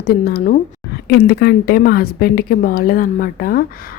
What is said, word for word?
తిన్నాను. ఎందుకంటే మా హస్బెండ్కి బాగోలేదన్నమాట.